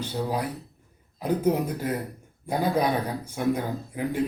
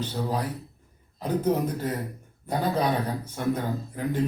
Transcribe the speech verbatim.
செவ்வாய். அடுத்து வந்துட்டு தனகாரகன் சந்திரன் ரெண்டுமே